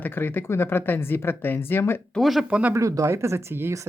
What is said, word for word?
критикою, на претензії претензіями, теж понаблюдайте за цією